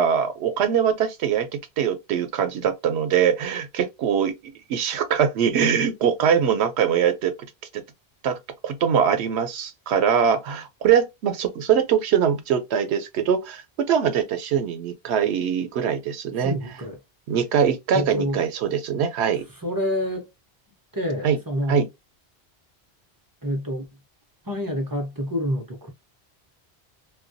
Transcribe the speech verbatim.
あ、お金渡して焼いてきてよっていう感じだったので、結構いいっしゅうかんにごかいも何回も焼いてきてたこともありますから、これは、まあ、そ、それは特殊な状態ですけど、普段はだいたい週ににかいぐらいです週ね。にかい。にかい、1えっ回かにかい、と、そうですね。はい。それっはて、い、その、はい。えっと、パン屋で買ってくるのと